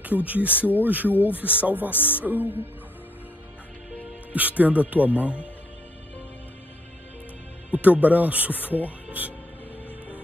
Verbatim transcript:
que eu disse, hoje houve salvação. Estenda a tua mão, o teu braço forte,